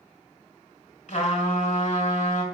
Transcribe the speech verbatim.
(no speech)